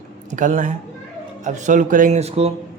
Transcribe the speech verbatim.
निकालना है। अब सॉल्व करेंगे इसको।